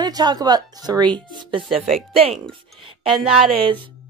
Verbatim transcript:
I'm going to talk about three specific things, and that is